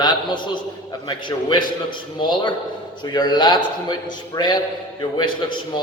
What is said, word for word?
lat muscles. It makes your waist look smaller. So your lats come out and spread, your waist looks smaller.